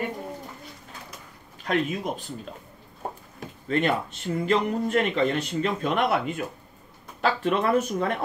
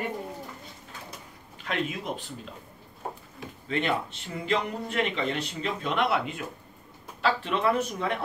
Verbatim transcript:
할 이유가 없습니다. 왜냐? 심경 문제니까 얘는 심경 변화가 아니죠. 딱 들어가는 순간에